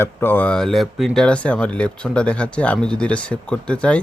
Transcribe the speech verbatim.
Laptop lab printer আছে আমার left শোনটা দেখাচ্ছে। আমি যদি এটা সেভ করতে চাই